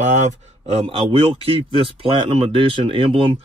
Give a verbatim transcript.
five. Um, I will keep this Platinum Edition emblem